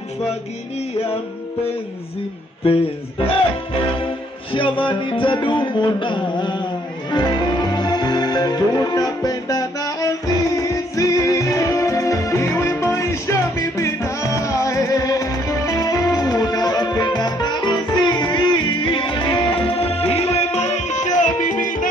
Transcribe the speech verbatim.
Fagilia mpenzi mpenzi, hey! Shamani tadumu naye, tunapendana azizi, iwe maisha mimi naye, tunapendana azizi, iwe maisha mimi naye.